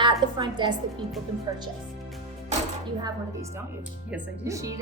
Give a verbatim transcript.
at the front desk that people can purchase. You have one of these, don't you? Yes, I do. She